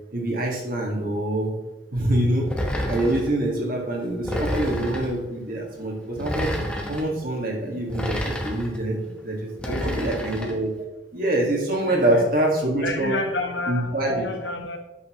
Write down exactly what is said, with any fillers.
maybe Iceland or you know, and you're using a solar panel, the sun is not going to be there as much because how much how much sunlight are you even getting to need electric- electricity? Maybe something like Nigeria. Yes, it's somewhere that that solution Nigeria is Ghana, valid. Nigeria Ghana.